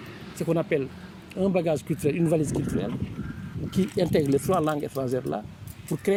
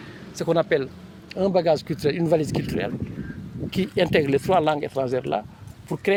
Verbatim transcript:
ce qu'on appelle un bagage culturel, une valise culturelle qui intègre les trois langues étrangères là pour créer